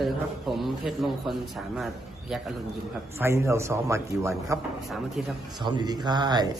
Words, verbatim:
สวัสดีครับผมเพชรมงคลสามารถพยัคฆ์อรุณยิมครับไฟล์เราซ้อมมากี่วันครับสามอาทิตย์ครับซ้อมอยู่ที่ค่าย